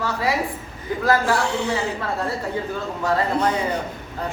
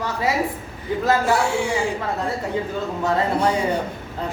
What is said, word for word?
friends இப்பெல்லாம் குடும்பம் எனக்கு மேலே கையெழுத்து கூட கும்பாரா இந்த மாதிரி